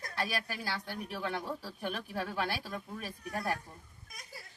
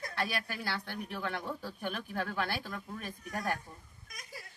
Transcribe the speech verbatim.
আজকে একটা আমি নাস্তার ভিডিও বানাবো, তো চলো কিভাবে বানাই তোমরা পুরো রেসিপিটা দেখো।